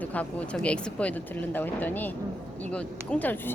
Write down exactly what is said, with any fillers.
가고 저기 엑스포에도 들른다고 했더니 응. 이거 공짜로 주시